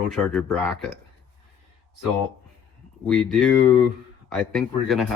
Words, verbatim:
charger bracket. So we do, I think we're gonna have